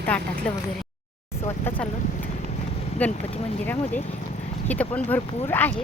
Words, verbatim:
ताटातलं वगैरे. स्वतः चाललो गणपती मंदिरामध्ये. इथं पण भरपूर आहे.